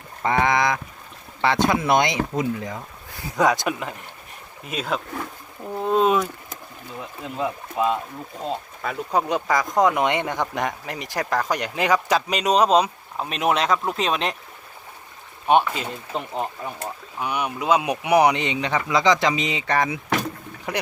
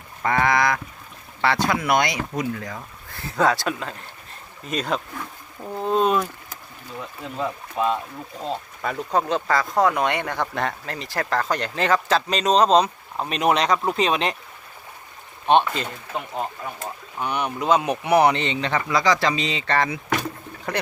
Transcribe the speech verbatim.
ปลาปลาช่อนน้อยหุ่นแล้วปลาช่อนน้อยนี่ครับโอ้ยเรียกว่าเอื้อนว่าปลาลูกคอกปลาลูกคอกหรือว่าปลาข้อน้อยนะครับนะฮะไม่มีใช่ปลาข้อใหญ่นี่ครับจัดเมนูครับผมเอาเมนูอะไรครับลูกพี่วันนี้อ๋อที่ต้องอ๋อต้องอ๋ออ่าหรือว่าหมกหม้อนี่เองนะครับแล้วก็จะมีการ